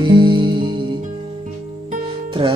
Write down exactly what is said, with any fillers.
(no speech)